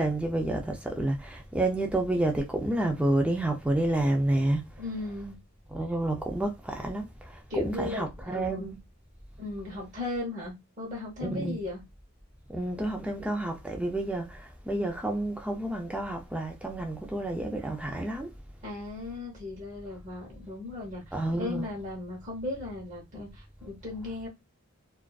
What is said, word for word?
làm chứ bây giờ thật sự là như tôi bây giờ thì cũng là vừa đi học vừa đi làm nè. Ừ. Nói chung là cũng vất vả lắm, kiểu cũng phải học thêm. Ừ, học thêm hả? Ôi, bà học thêm ừ. cái gì vậy? Ừ, tôi học thêm cao học, tại vì bây giờ bây giờ không không có bằng cao học là trong ngành của tôi là dễ bị đào thải lắm. À thì đây là vậy, đúng rồi nhỉ. Ừ. Ê, mà mà mà không biết là là tôi, tôi nghe